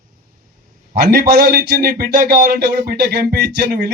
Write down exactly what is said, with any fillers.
అన్ని పదవులు ఇచ్చి నీ బిడ్డ కావాలంటే కూడా బిడ్డకి ఎంపీ ఇచ్చాను.